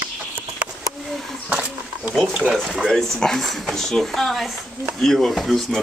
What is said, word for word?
Вов Преслі, а ей сі ді сі пішов. Ігор плюс на